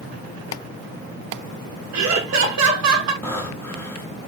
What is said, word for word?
(no speech)